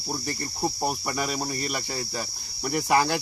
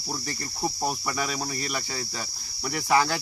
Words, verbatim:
नागपूर देखील खूप पाऊस पडणार आहे म्हणून हे लक्षात येतं. म्हणजे सांगायचं